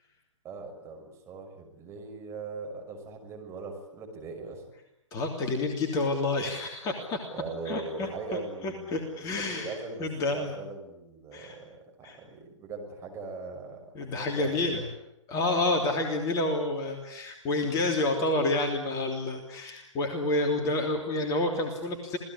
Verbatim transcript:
أقدم صاحب ليا أقدم صاحب ليا من وأنا في أولى ابتدائي مثلا. طب انت جميل جدا والله. يعني الحقيقة الفترة دي عايز أقول لك بس ده ده فعلا آه، يعني بجد حاجة ده حاجة حاجة جميلة. جميلة. اه اه ده حاجة جميلة و... وإنجاز يعتبر يعني مع ال... و... و... وده يعني هو كان في أولى ابتدائي